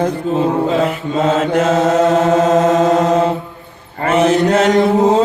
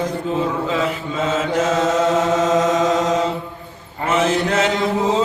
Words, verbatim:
اذكر أحمدا عين الهدى